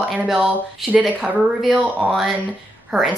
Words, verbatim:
Annabelle, she did a cover reveal on her Instagram